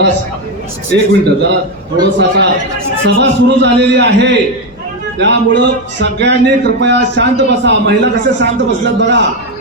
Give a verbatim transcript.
एक मिनिट जरा थोडंसं आता सभा सुरू झालेली आहे, त्यामुळं सगळ्यांनी कृपया शांत बसा. महिला कसे शांत बसल्यात बघा.